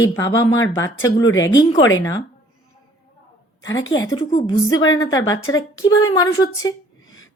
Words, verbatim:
এই বাবা মার বাচ্চাগুলো র্যাগিং করে না, তারা কি এতটুকু বুঝতে পারে না তার বাচ্চারা কিভাবে মানুষ হচ্ছে?